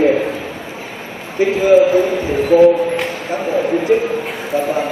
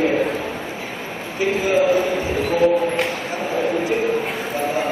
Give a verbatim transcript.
Kính thưa quý thầy cô, cán bộ viên chức và